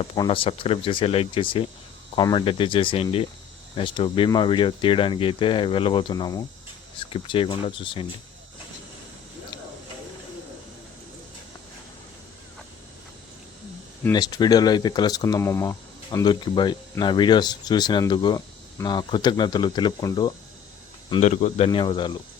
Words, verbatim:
తప్పకుండా సబ్స్క్రైబ్ చేసి లైక్ చేసి కామెంట్ అయితే చేసేయండి. నెక్స్ట్ బీమా వీడియో తీయడానికి అయితే వెళ్ళబోతున్నాము, స్కిప్ చేయకుండా చూసేయండి. నెక్స్ట్ వీడియోలో అయితే కలుసుకుందామమ్మ. అందరికీ బాయ్. నా వీడియోస్ చూసినందుకు నా కృతజ్ఞతలు తెలుపుకుంటూ అందరికీ ధన్యవాదాలు.